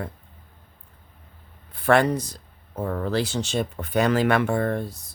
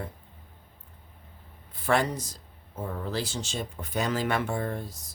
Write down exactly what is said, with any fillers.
friends or relationship or family members